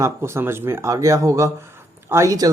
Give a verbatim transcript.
आपको समझ में आ गया होगा। आइए चल